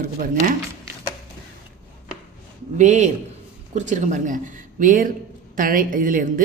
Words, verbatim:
பாருங்க, வேர் குறிச்சிருக்கேன் பாருங்க, வேர் தழை இதிலிருந்து